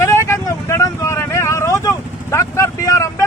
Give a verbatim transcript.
వ్యతిరేకంగా ఉండడం ద్వారానే ఆ రోజు డాక్టర్ బిఆర్ అంబేద్కర్